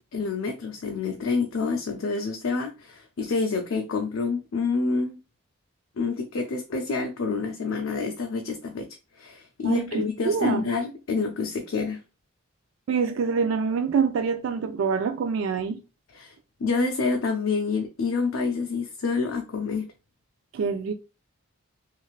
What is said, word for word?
en los metros, en el tren y todo eso. Entonces usted va y usted dice, ok, compro un, un, un tiquete especial por una semana de esta fecha a esta fecha. Y le Ay, qué permite a usted chido. andar en lo que usted quiera. Uy, es que Selena, a mí me encantaría tanto probar la comida ahí. Yo deseo también ir, ir a un país así solo a comer. Qué rico.